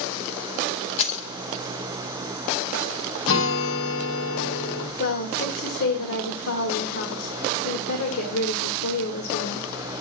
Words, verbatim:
Well, it's to say that I defiled your house, so I'd better get rid of before you was well.